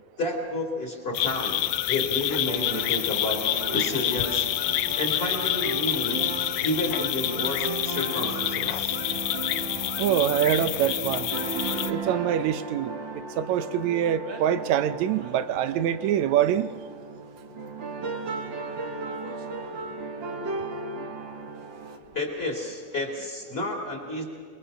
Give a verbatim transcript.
That book is profound. It really made me think about resilience and finding meaning even in the worst circumstances. Oh, I heard of that one. It's on my list too. It's supposed to be a quite challenging but ultimately rewarding. It is. It's not an easy